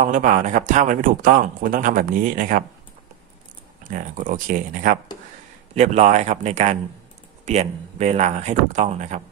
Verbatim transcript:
ต้องหรือเปล่านะครับถ้ามันไม่ถูกต้องคุณต้องทำแบบนี้นะครับกดโอเคนะครับเรียบร้อยครับในการเปลี่ยนเวลาให้ถูกต้องนะครับ